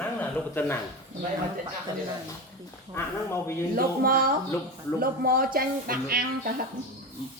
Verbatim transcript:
นั่งlà lúc tân nặng à năng màu vì lục mò lục lục mò tranh bạc ăn cả hận